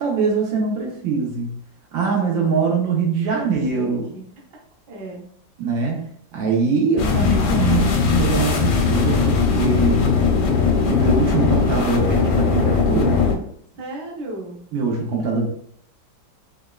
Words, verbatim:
talvez você não precise. Ah, mas eu moro no Rio de Janeiro. É. Né? Aí eu meu último computador é arquitetura. Sério? Meu último computador